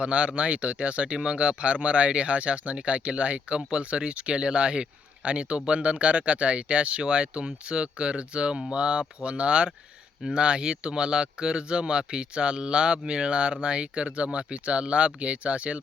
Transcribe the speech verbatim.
होणार नाही. तर त्यासाठी मग फार्मर आय डी हा शासनाने काय केलं आहे, कंपल्सरीच केलेला आहे आणि तो बंधनकारकच आहे. त्याशिवाय तुमचं कर्ज माफ होणार नाही, तुम्हाला कर्जमाफीचा लाभ मिळणार नाही. कर्जमाफीचा लाभ घ्यायचा असेल